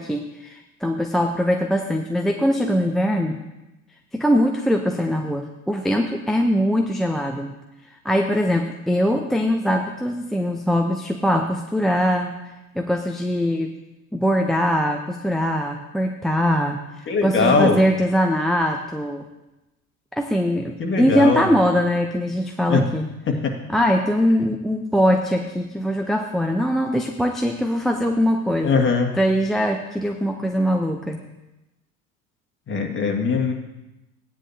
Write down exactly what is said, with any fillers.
aqui. Então o pessoal aproveita bastante. Mas aí quando chega no inverno, fica muito frio para sair na rua. O vento é muito gelado. Aí, por exemplo, eu tenho os hábitos, assim, os hobbies, tipo, ah, costurar. Eu gosto de bordar, costurar, cortar. Que Gosto de fazer legal. artesanato. Assim, Que inventar legal. moda, né? Que nem a gente fala aqui. Ah, eu tenho um, um pote aqui que eu vou jogar fora. Não, não, deixa o pote aí que eu vou fazer alguma coisa. Aham. Daí já queria alguma coisa maluca. É, é minha,